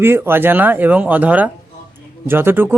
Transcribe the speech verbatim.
খুবই অজানা এবং অধরা। যতটুকু